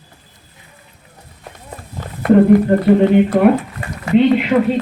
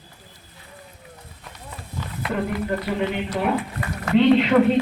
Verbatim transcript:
প্রদীপ প্রজ্বলনের পর বীর শহীদ